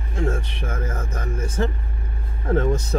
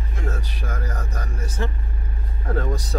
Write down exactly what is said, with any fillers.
من هذا الشارع هذا على اليسار. أنا هو